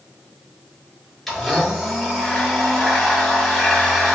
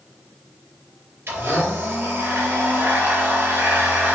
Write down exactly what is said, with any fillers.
(no speech)